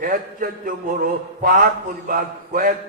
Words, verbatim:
একটা বড় পাহাড় পরিবার কয়েক